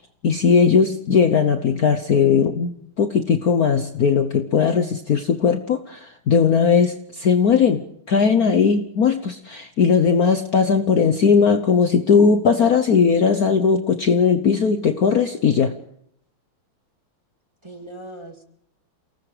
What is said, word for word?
Y si ellos llegan a aplicarse un poquitico más de lo que pueda resistir su cuerpo, de una vez se mueren, caen ahí muertos. Y los demás pasan por encima como si tú pasaras y vieras algo cochino en el piso y te corres y ya. Tenaz.